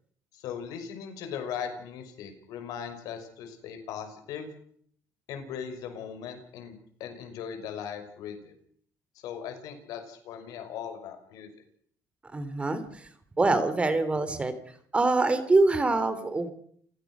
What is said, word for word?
So, listening to the right music reminds us to stay positive, embrace the moment, and, and enjoy the life rhythm. So, I think that's for me all about music. Uh huh. Well, very well said. Uh, I do have